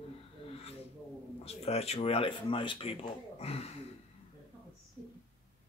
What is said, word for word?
That's virtual reality for most people.